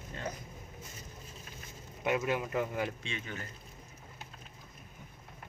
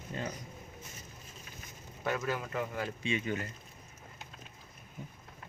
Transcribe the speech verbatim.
ya pada video motor kali piye jule